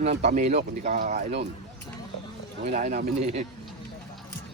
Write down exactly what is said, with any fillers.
ng tamelo, hindi kakakain nun. Kung inain namin ni